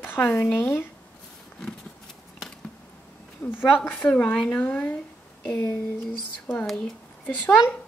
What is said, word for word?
Pony. Rock for Rhino is, well, this one?